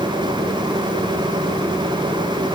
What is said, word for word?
(no speech)